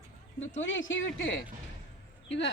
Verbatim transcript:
இந்த தொழியை சீவிட்டு இதை